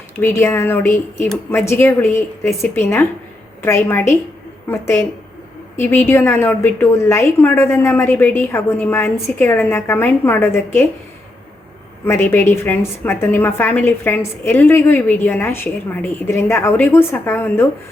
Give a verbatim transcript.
ವಿಡಿಯೋನ ನೋಡಿ ಈ ಮಜ್ಜಿಗೆ ಹುಳಿ ರೆಸಿಪಿನ ಟ್ರೈ ಮಾಡಿ. ಮತ್ತು ಈ ವಿಡಿಯೋನ ನೋಡಿಬಿಟ್ಟು ಲೈಕ್ ಮಾಡೋದನ್ನು ಮರಿಬೇಡಿ, ಹಾಗೂ ನಿಮ್ಮ ಅನಿಸಿಕೆಗಳನ್ನು ಕಮೆಂಟ್ ಮಾಡೋದಕ್ಕೆ ಮರಿಬೇಡಿ ಫ್ರೆಂಡ್ಸ್. ಮತ್ತು ನಿಮ್ಮ ಫ್ಯಾಮಿಲಿ ಫ್ರೆಂಡ್ಸ್ ಎಲ್ರಿಗೂ ಈ ವಿಡಿಯೋನ ಶೇರ್ ಮಾಡಿ. ಇದರಿಂದ ಅವರಿಗೂ ಸಹ ಒಂದು